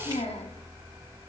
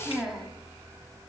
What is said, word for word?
Yeah.